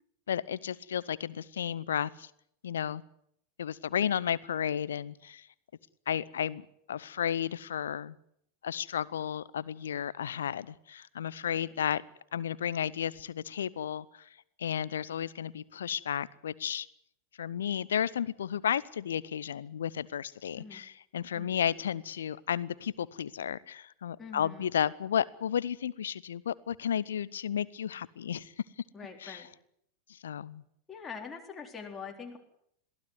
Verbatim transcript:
But it just feels like in the same breath, you know, it was the rain on my parade, and it's I I'm afraid for a struggle of a year ahead. I'm afraid that I'm gonna bring ideas to the table, and there's always gonna be pushback, which for me, there are some people who rise to the occasion with adversity. Mhm. And for me, Mhm. I tend to I'm the people pleaser. Uh, I'll be Mhm. the, "Well, what well, what do you think we should do? What what can I do to make you happy?" Right, right. So, Yeah, and that's understandable. I think